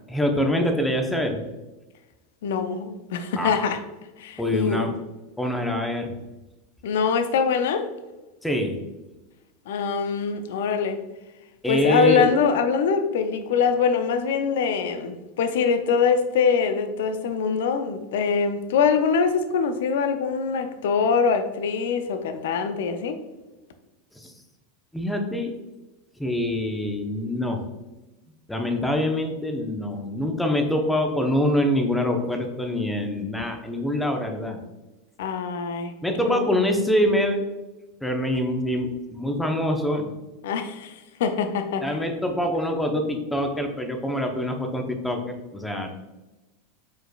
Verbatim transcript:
Geotormenta te la llegaste a ver. No. Ah, uy, una. O no era a ver. No, ¿está buena? Sí. Um, órale. Pues eh... hablando, hablando de películas, bueno, más bien de, pues sí, de todo este, de todo este mundo, de, ¿tú alguna vez has conocido a algún actor o actriz o cantante y así? Fíjate que no. Lamentablemente no. Nunca me he topado con uno en ningún aeropuerto ni en nada, en ningún lado, ¿verdad? Ay. Me he topado con un streamer, pero ni, ni muy famoso. Ya me he topado con uno con otro TikToker, pero yo como le pido una foto a un TikToker, o sea,